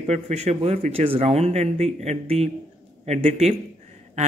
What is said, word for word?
tapered fisher burr which is round and the at the at the tip,